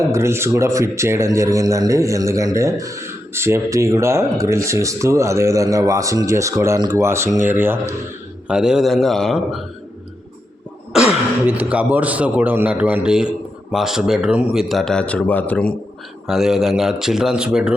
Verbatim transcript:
Grills కూడా fit చేయడం జరిగిందండి. ఎందుకంటే సేఫ్టీ కూడా గ్రిల్స్ ఇస్తూ, అదేవిధంగా వాషింగ్ చేసుకోవడానికి వాషింగ్ ఏరియా, అదేవిధంగా విత్ కబోర్డ్స్తో కూడా ఉన్నటువంటి master bedroom with attached bathroom, అదేవిధంగా చిల్డ్రన్స్ బెడ్రూమ్.